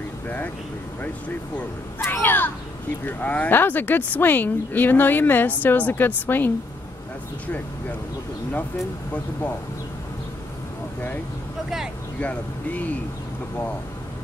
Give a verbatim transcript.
Breathe back, breathe right straight forward. Keep your eye. That was a good swing. Even though you missed, it was a good swing. That's the trick. You gotta look at nothing but the ball. Okay? Okay. You gotta be the ball.